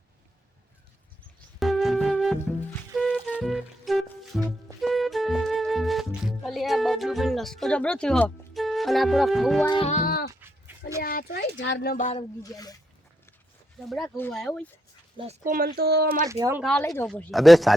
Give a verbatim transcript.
બબલુ બેન લસકો જબરો થયો અને આપણા ખવાયા અને આ તો ઝાડનો બાર ઉગી ગયા જબરા ખવાયા હોય લસકો મન તો માર ભેણ ઘા લઈ જવો પડશે. અબે